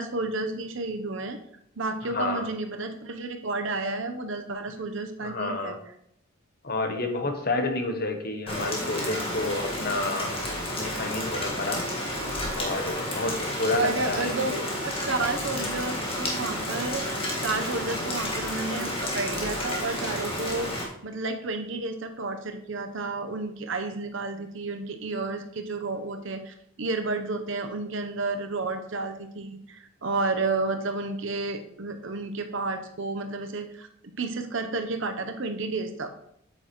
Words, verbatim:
Soldiers ही शहीद हुए हैं। बाकियों का मुझे हाँ नहीं पता, पर जो रिकॉर्ड आया है वो दस बारह सोल्जर्स का ही है। हाँ। और ये बहुत सैड न्यूज़ है कि हमारे सोल्जर्स को अपना निशानी होना पड़ा, और बहुत बुरा और लगा अ, ये। जो चार सोल्जर्स को वहाँ पर चार सोल्जर्स को वहाँ पर उन्होंने पकड़ लिया था, और चारों को मतलब लाइक ट्वेंटी डेज तक टॉर्चर किया था। उनकी आईज निकाल दी थी, उनके ईयर्स के जो रॉ होते हैं, ईयरबड्स होते हैं, उनके अंदर रॉड्स डाल दी थी। और अ, मतलब उनके उनके पार्ट्स को मतलब ऐसे पीसेस कर करके काटा था ट्वेंटी डेज तक।